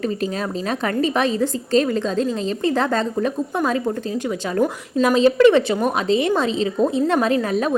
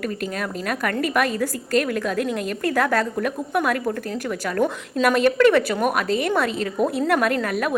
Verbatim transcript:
விட்டீங்க அப்படின்னா கண்டிப்பாக இது சிக்கே விழுகாது. நீங்கள் எப்படி தான் பேக்குக்குள்ளே குப்பை மாதிரி போட்டு திணிச்சு வச்சாலும் நம்ம எப்படி வச்சோமோ அதே மாதிரி இருக்கும். இந்த மாதிரி நல்ல